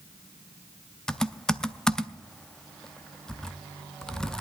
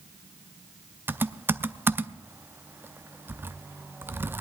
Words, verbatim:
(no speech)